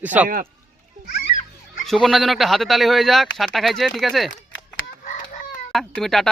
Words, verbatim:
সব সুপর্ণার জন্য একটা হাতে তালি হয়ে যাক। সাতটা খাইছে, ঠিক আছে, তুমি টাটা।